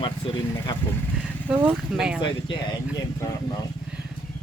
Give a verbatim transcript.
จังหวัดสุรินทร์นะครับผมแมวใส่แต่แจ้งเย็นครับน้อง